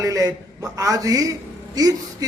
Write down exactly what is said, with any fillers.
आहेत. मग आजही तीच